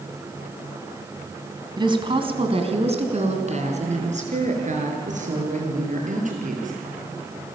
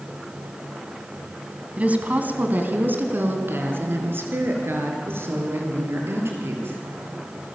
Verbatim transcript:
It is possible that he was developed as and had the spirit god of the solar lunar attributes.